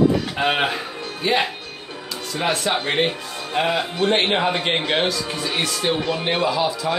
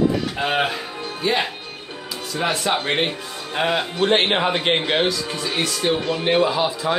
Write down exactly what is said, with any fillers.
Uh, yeah, so that's that really. Uh, we'll let you know how the game goes, because it is still one nil at half time.